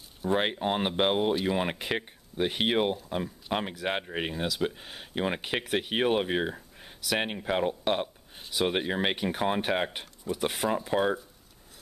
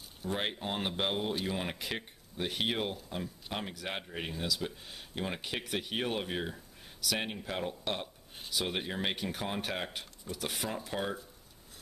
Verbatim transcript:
right on the bevel. You want to kick the heel, I'm, I'm exaggerating this, but you want to kick the heel of your sanding paddle up so that you're making contact with the front part